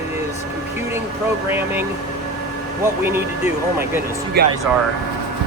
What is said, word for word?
It is computing, programming, what we need to do. Oh my goodness, you guys are